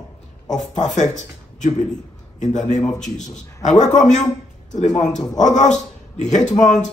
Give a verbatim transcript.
of perfect jubilee in the name of Jesus. I welcome you to the month of August, the eighth month